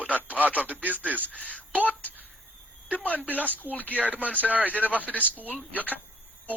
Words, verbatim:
but that part of the business. But the man build a school gear, the man say, all right, you never finish school, you can't